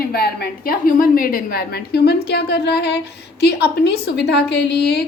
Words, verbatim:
Environment या human made environment. Human क्या कर रहा है कि अपनी सुविधा के लिए